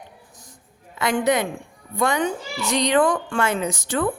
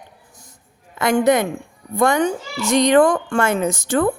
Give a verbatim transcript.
and then one zero minus two